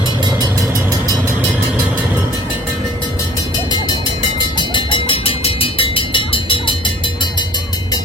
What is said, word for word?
(no speech)